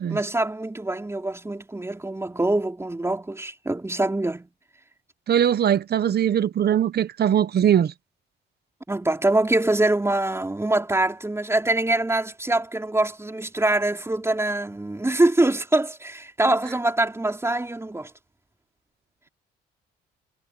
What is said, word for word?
mas Pois. sabe muito bem. Eu gosto muito de comer com uma couve ou com os brócolos. É o que me sabe melhor. Então, olha, ouve lá, e que estavas aí a ver o programa, o que é que estavam a cozinhar? Opa, estavam aqui a fazer uma, uma tarte, mas até nem era nada especial porque eu não gosto de misturar a fruta na, nos doces. Estava a fazer uma tarte de maçã e eu não gosto.